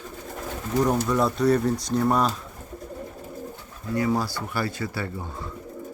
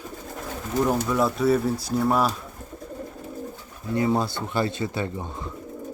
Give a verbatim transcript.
górą wylatuje, więc nie ma nie ma, słuchajcie, tego